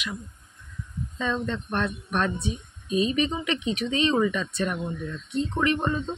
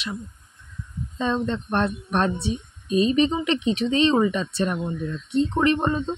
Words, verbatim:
সামনে। যাই হোক দেখো ভাজ ভাজছি, এই বেগুনটা কিছুতেই উল্টাচ্ছে না বন্ধুরা, কি করি বলো তো।